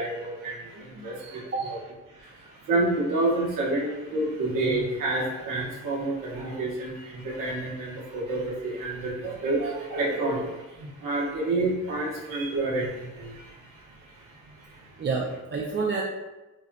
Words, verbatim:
From two thousand seven to today, it has transformed communication, entertainment, and the photography and the digital economy. Uh, any points from your end? Yeah, iPhone has